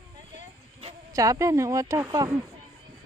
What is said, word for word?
chả biết nữa cho con